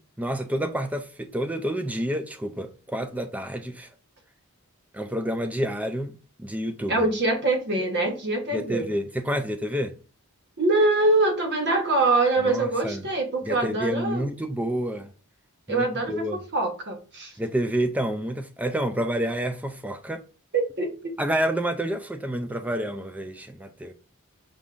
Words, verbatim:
Nossa, toda quarta-feira, todo, todo dia, desculpa, quatro da tarde, é um programa diário de É o YouTube. Dia T V, né? Dia Dia T V. T V. Você conhece Dia T V? Não, eu tô vendo agora, mas eu Nossa, gostei, porque eu Dia T V é adoro, muito boa. eu Muito adoro ver boa. fofoca. Dia T V, então, muita. Então, pra variar é fofoca. A galera do Matheus já foi também no Pra Variar uma vez, Matheus.